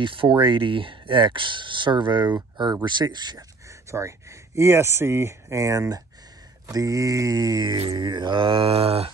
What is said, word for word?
four eighty X servo or receive, shit, sorry, E S C and the uh,